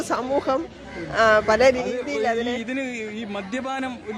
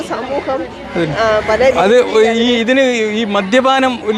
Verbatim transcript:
സമൂഹം ഇതിന് ഈ മദ്യപാനം